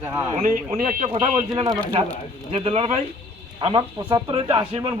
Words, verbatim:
উনি উনি একটা কথা বলছিলেন আমাকে যে দেলোয়ার ভাই আমার পঁচাত্তর হইতে আশি মন